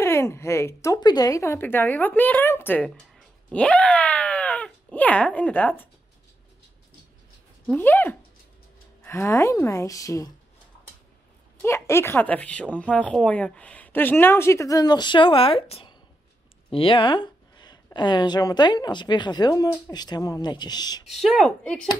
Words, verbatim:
erin. Hé, hey, top idee. Dan heb ik daar weer wat meer ruimte. Ja! Ja, inderdaad. Ja. Hi, meisje. Ja, ik ga het eventjes omgooien. Dus nou ziet het er nog zo uit. Ja. En zometeen, als ik weer ga filmen, is het helemaal netjes. Zo, ik zet